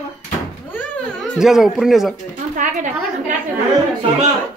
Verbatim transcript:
जा जा ऊपर नहीं जा